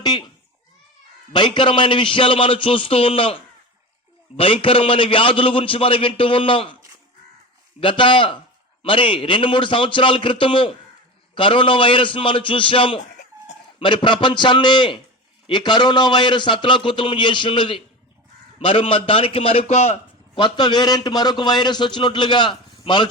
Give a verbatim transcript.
భయంకరమైన విషయాలు మనం చూస్తూ ఉన్నాం. భయంకరమైన వ్యాధుల గురించి మనం వింటూ ఉన్నాం. గత మరి రెండు మూడు సంవత్సరాల క్రితము కరోనా వైరస్ మనం చూసాము. మరి ప్రపంచాన్ని ఈ కరోనా వైరస్ అతలాకుతలం చేసి ఉన్నది. మరి దానికి మరొక కొత్త వేరియంట్ మరొక వైరస్ వచ్చినట్లుగా మనం